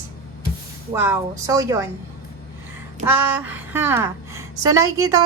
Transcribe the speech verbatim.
Wow. So, yun. Ah, uh, ha. So, nakikita